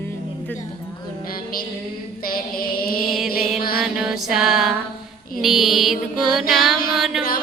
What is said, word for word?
మనుషా నీ గుణమును